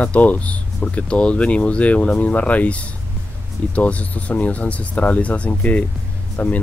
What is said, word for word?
a todos, porque todos venimos de una misma raíz y todos estos sonidos ancestrales hacen que también